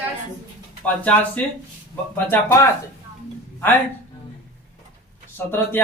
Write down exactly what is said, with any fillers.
पचासी पचास पाँच है सत्रह